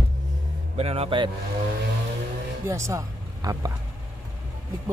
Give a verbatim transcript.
Benar apa, Ed? Biasa. Apa?